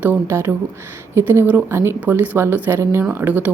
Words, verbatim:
ఉంటారు. ఇతనెవరు అని పోలీస్ వాళ్ళు శరణ్యను అడుగుతూ